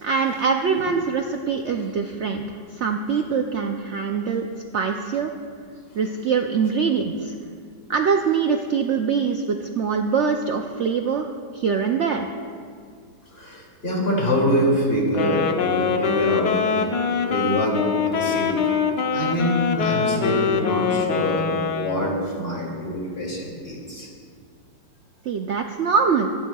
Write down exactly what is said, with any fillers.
And everyone's recipe is different. Some people can handle spicier, riskier ingredients. Others need a stable base with small bursts of flavor here and there. Yeah, but how do you figure out whether you are the recipe? I mean, I'm still not sure what my truly patient eats. See, that's normal.